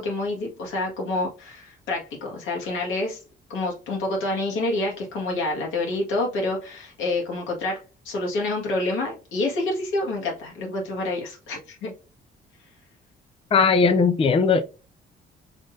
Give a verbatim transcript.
que muy, o sea, como práctico. O sea, al final es como un poco toda la ingeniería, que es como ya la teoría y todo, pero eh, como encontrar soluciones a un problema. Y ese ejercicio me encanta, lo encuentro maravilloso. Ah, ya no entiendo.